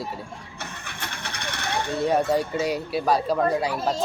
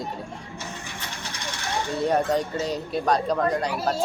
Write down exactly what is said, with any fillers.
इकडे आता इकडे इकडे बारक्या बारक्या टाइमपास